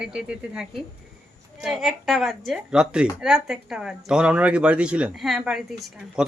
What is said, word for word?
বাড়িতে থাকি, একটা বাজে রাত্রি রাত একটা বাজে। তখন আপনারা কি বাড়িতেই ছিলেন? হ্যাঁ বাড়িতেই ছিলাম।